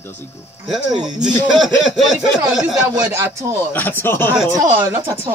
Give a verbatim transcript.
Does it go? Hey. No. For the first time, I use that word at all. At all. At all, not at all.